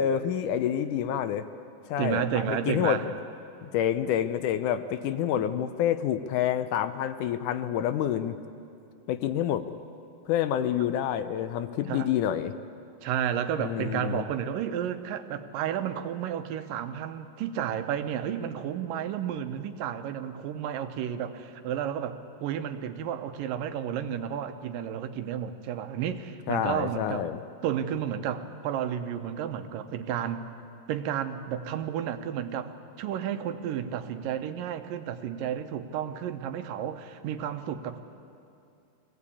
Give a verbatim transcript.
เออพี่ไอเดียนี้ดีมากเลยใช่เจ๋งนะเจ๋งไปนะกินให้หมดเจ๋งนะเจ๋งเจ๋งเจ๋งแบบไปกินให้หมดแบบบุฟเฟ่ต์ถูกแพงสามพันสี่พันหัวละหมื่นไปกินให้หมดเพื่อจะมารีวิวได้เออทำคลิปใช่ดีๆหน่อยใช่แล้วก็แบอืบเป็นการบอกคนอื่นมว่าเอ้ยเออถ้าแบบไปแล้วมันคุ้มไหมโอเคสามพันที่จ่ายไปเนี่ยเอ้ยมันคุ้มไหมแล้วหมื่นหนึ่งที่จ่ายไปเนี่ยมันคุ้มไหมโอเคแบบเออแล้วเราก็แบบคุยให้มันเต็มที่ว่าโอเคเราไม่ได้กังวลเรื่องเงินนะเพราะว่ากินอะไรเราก็กินได้หมดใช่ป่ะอันนี้ใช่มันก็เหมือนใช่กับตัวหนึ่งคือมันเหมือนกับพอเรารีวิวมันก็เหมือนกับเป็นการเป็นการแบบทำบุญอ่ะคือเหมือนกับช่วยให้คนอื่นตัดสินใจได้ง่ายขึ้นตัดสินใจได้ถูกต้องขึ้นทำให้เขามีความสุขกับ